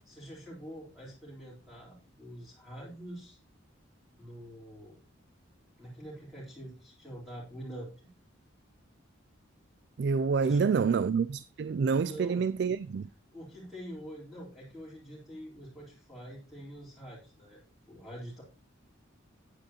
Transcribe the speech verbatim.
Você já chegou a experimentar os rádios no, naquele aplicativo que se chama da Winamp? Eu Já ainda não, chegou? não, não, exper- não Não. experimentei ainda. O que tem hoje. Não, é que hoje em dia tem o Spotify, tem os rádios, né? O rádio